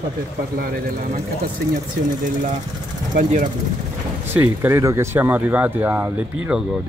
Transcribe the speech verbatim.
Per parlare della mancata assegnazione della bandiera blu. Sì, credo che siamo arrivati all'epilogo